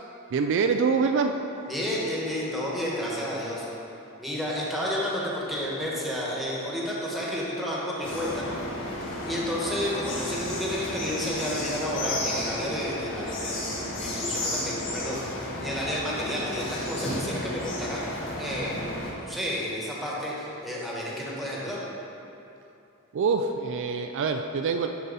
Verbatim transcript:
Bien, bien, ¿y tú, Wilman? Bien, bien, bien, todo bien, gracias a Dios. Mira, estaba llamándote porque, Mercia, eh, ahorita tú sabes que yo estoy trabajando por mi cuenta. Y entonces, como yo sé que tú tienes experiencia en la vida laboral, en el área de, de, la- de distribución de material, perdón, en el área de materiales y estas cosas, quisiera que me contaras, eh, no sé, en esa parte, eh, a ver, ¿en qué me puedes ayudar? Uf, eh, a ver, yo tengo